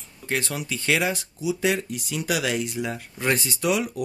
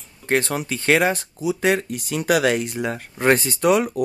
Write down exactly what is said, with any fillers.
que son tijeras, cúter y cinta de aislar. Resistol o